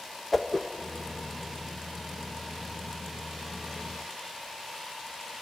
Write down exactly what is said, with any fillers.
(no speech)